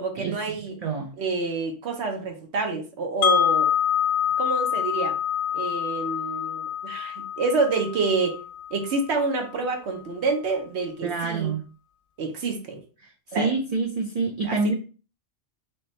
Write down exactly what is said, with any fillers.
como que no hay Listo. eh, cosas refutables o, o, ¿cómo se diría? Em, eso del que exista una prueba contundente del que Claro. sí existen. O sea, Sí, sí, sí, sí. Y así. también